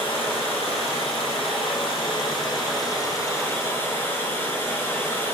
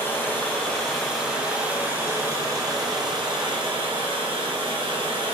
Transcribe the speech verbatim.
(no speech)